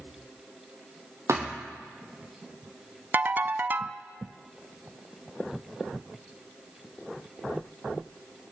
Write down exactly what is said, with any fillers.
(no speech)